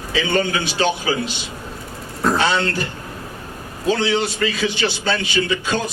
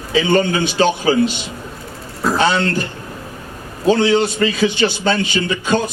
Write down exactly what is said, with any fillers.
in London's Docklands. And one of the other speakers just mentioned the cuts